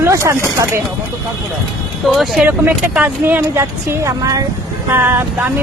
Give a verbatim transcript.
শান্তি পাবে। তো সেরকম একটা কাজ নিয়ে আমি যাচ্ছি। আমার আমি